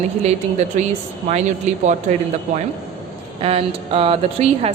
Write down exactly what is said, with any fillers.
annihilating the trees minutely portrayed in the poem. And uh, the tree has